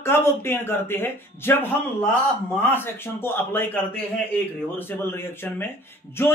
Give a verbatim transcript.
कब ऑब्टेन करते हैं? जब हम लॉ ऑफ मास एक्शन को अप्लाई करते हैं एक रिवर्सिबल रिएक्शन में, जो